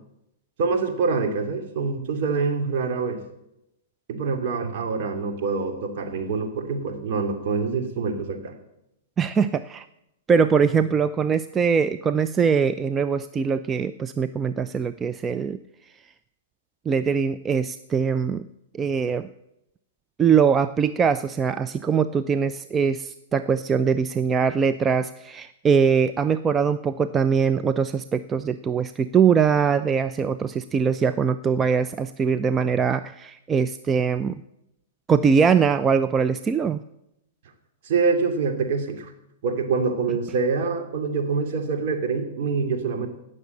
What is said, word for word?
Son más esporádicas, ¿eh? Son, suceden rara vez. Y por ejemplo, a- ahora no puedo tocar ninguno porque pues no ando con esos instrumentos acá. Pero, por ejemplo, con este con ese, eh, nuevo estilo que, pues, me comentaste lo que es el lettering, este, mm, eh, ¿lo aplicas? O sea, así como tú tienes esta cuestión de diseñar letras, eh, ¿ha mejorado un poco también otros aspectos de tu escritura, de hacer otros estilos ya cuando tú vayas a escribir de manera, este, mm, cotidiana o algo por el estilo? Sí, de hecho, fíjate que sí. Porque cuando comencé a, cuando yo comencé a hacer lettering, mi, yo solamente